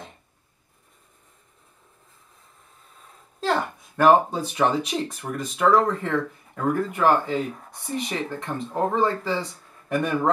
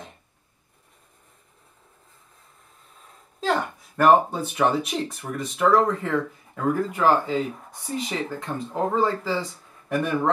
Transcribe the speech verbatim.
Yeah. Now let's draw the cheeks. We're going to start over here and we're going to draw a C shape that comes over like this and then right